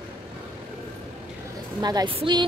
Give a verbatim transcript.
Magay free.